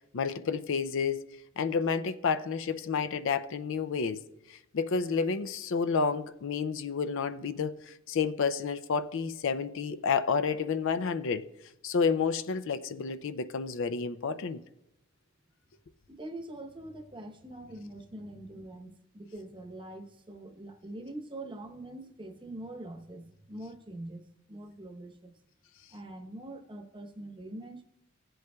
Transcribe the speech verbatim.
multiple phases, and romantic partnerships might adapt in new ways. Because living so long means you will not be the same person at forty, seventy, uh, or at even one hundred. So, emotional flexibility becomes very important. There is also the question of emotional endurance because a life so li- living so long means facing more losses, more changes, more global shifts, and more uh, personal reinvention.